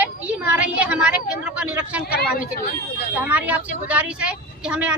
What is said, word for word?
Team आ रही है हमारे केंद्रों का निरीक्षण करवाने के लिए। तो हमारी आपसे गुजारिश है कि हमें